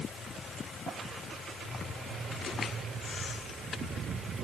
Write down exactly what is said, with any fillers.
(no speech)